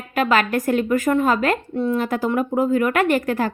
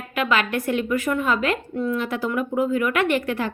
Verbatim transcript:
একটা birthday celebration হবে, তা তোমরা পুরো ভিডিওটা দেখতে থাকো।